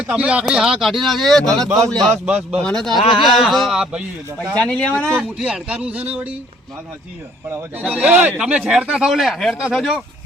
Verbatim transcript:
લાકડી હા કાઢી નાખે તરત બસ બસ બસ મને તો આ નથી આવ્યું છે આ ભાઈ પૈસા નહીં લેવાના તો મુઠી હડકાનું છે ને વડી વાત સાચી છે પણ હવે તમે છેડતા થાવ લે હેરતા થજો